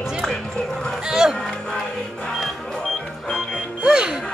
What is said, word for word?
Oh.